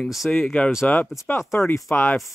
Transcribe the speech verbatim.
You can see it goes up. It's about thirty-five